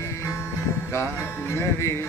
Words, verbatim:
tak neví.